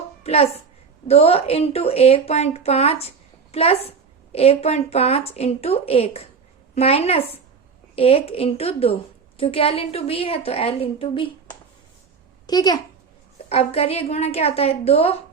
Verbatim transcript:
Plus दो into एक point पाँच प्लस एक पॉइंट पाँच इंटू एक माइनस एक इंटू दो, क्योंकि एल इंटू बी है तो एल इंटू बी। ठीक है, अब करिए गुणा क्या आता है, दो